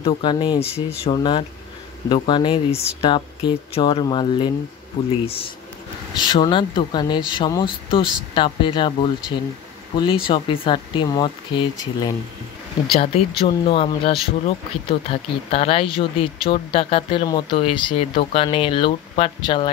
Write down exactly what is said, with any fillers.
দোকানে এসে সোনার দোকানের স্টাফকে চর মারলেন পুলিশ। সোনার দোকানের সমস্ত স্টাফেরা বলছেন পুলিশ অফিসারটি মদ খেয়েছিলেন। যাদের জন্য আমরা সুরক্ষিত থাকি তারাই যদি চোর ডাকাতের মতো এসে দোকানে লুটপাট চালায়